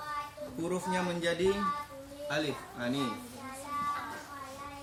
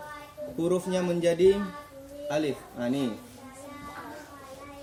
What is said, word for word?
hurufnya menjadi alif. Nah, nih.